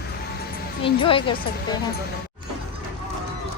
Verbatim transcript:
Enjoy कर सकते हैं।